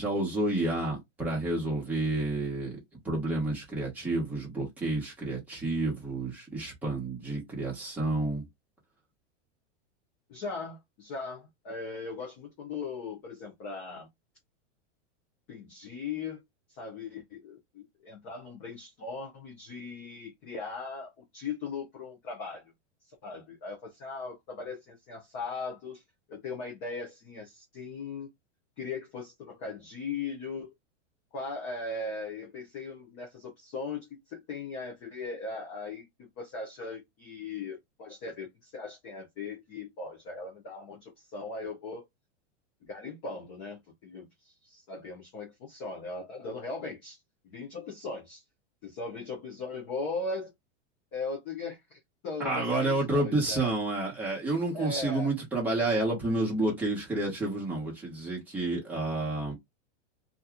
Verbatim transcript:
Já usou I A para resolver problemas criativos, bloqueios criativos, expandir criação? Já, já. É, eu gosto muito quando, por exemplo, para pedir, sabe, entrar num brainstorm de criar o título para um trabalho, sabe? Aí eu falo assim, ah, eu trabalhei assim, assim, assado, eu tenho uma ideia assim, assim, queria que fosse trocadilho. Qua- é, eu pensei nessas opções, o que que você tem a ver a- aí que você acha que pode ter a ver? O que que você acha que tem a ver que pode? Aí ela me dá um monte de opção, aí eu vou garimpando, né? Porque sabemos como é que funciona. Ela tá dando realmente vinte opções. Se são vinte opções boas, é outra que são Agora é outra sugestões, né? opção. É, é. Eu não consigo É, muito trabalhar ela para os meus bloqueios criativos, não. Vou te dizer que ah,